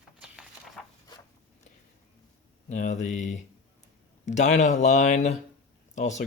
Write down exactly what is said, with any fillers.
Now the Dyna line also